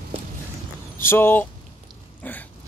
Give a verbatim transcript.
So